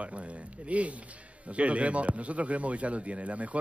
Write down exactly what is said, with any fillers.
Muy bien. Qué lindo. Nosotros, Qué lindo. Creemos, nosotros creemos que ya lo tiene. La mejor